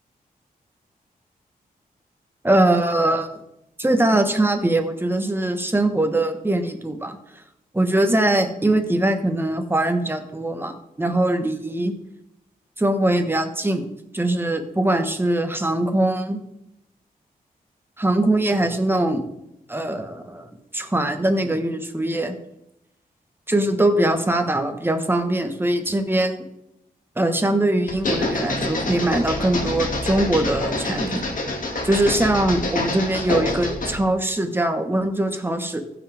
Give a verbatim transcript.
呃，最大的差别，我觉得是生活的便利度吧。我觉得在，因为迪拜可能华人比较多嘛，然后离中国也比较近，就是不管是航空、航空业还是那种呃船的那个运输业，就是都比较发达了，比较方便，所以这边呃相对于英国那边来说，可以买到更多中国的产品。就是像我们这边有一个超市叫温州超市，